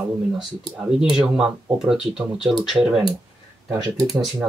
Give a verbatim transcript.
luminosity. A vidím, že ho mám oproti tomu telu červenú. Takže kliknem si na